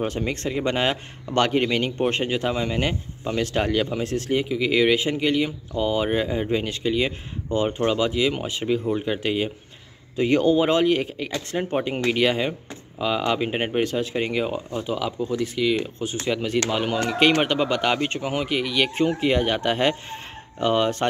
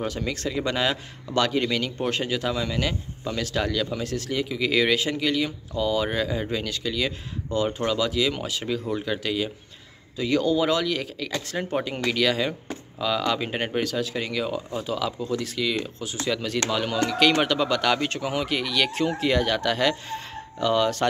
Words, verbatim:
थोड़ा सा मिक्स करके बनाया। बाकी रिमेनिंग पोर्शन जो था वह मैंने पमिस डाल लिया। पमिस इसलिए क्योंकि एरेशन के लिए और ड्रेनेज के लिए, और थोड़ा बहुत ये मॉइस्चर भी होल्ड करते ही है। तो ये ओवरऑल ये एक एक्सेलेंट पॉटिंग मीडिया है। आप इंटरनेट पर रिसर्च करेंगे तो आपको ख़ुद इसकी खुसूसियात मज़ीद मालूम होंगी। कई मरतबा बता भी चुका हूँ कि ये क्यों किया जाता है। सारे